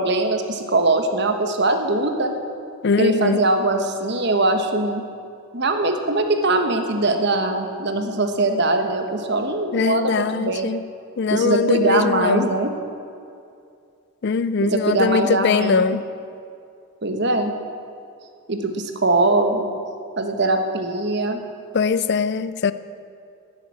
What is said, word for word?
problemas psicológicos, né, uma pessoa adulta querer fazer Uhum. algo assim, eu acho realmente como é que tá a mente da da da nossa sociedade, né, o pessoal não não anda muito bem. Verdade. Não Precisa anda cuidar mesmo mais, não. né. Uhum, Precisa não cuidar anda mais muito da bem mente. não. Pois é. Ir para o psicólogo, fazer terapia. Pois é, exa